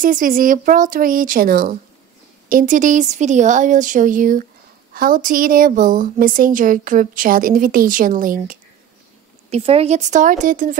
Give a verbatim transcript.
This is Vizy Pro three channel. In today's video, I will show you how to enable Messenger group chat invitation link. Before we get started, don't